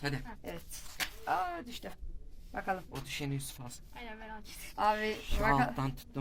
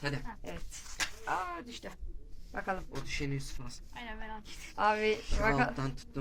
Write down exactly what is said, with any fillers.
Hadi. Evet. Aa düştü. Bakalım. O düşeni Yusuf alsın. Aynen ben alacağım. Abi bakalım. Şu alttan tuttum.